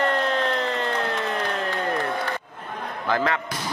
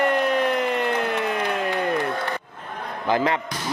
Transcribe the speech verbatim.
Bài map